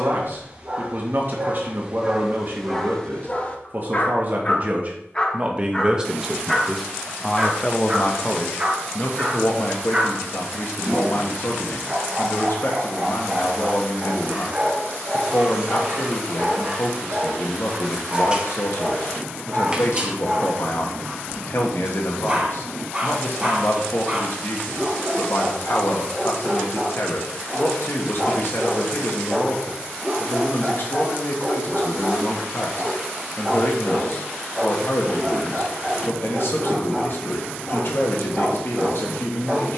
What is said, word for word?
It was not a question of whether or no she was worth it, for so far as I could judge, not being versed in such matters, I, a fellow of my college, noted for what my acquaintances had used to call my misogyny, and the respectable man I was all in the woman, had fallen absolutely and hopelessly in love with this white sorceress, which had basically what caught my eye, held me as in a vice, not this time by the force of its beauty, but by the power of fascinating terror. What too was to be said of the figures in the oracle? The woman's extraordinary acquaintance with the long past, and her ignorance, or her ignorance, of any subsequent history, contrary to Dean's feelings and human nature.